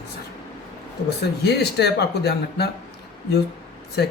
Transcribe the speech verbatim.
sir तो बस ये स्टेप आपको ध्यान रखना, जो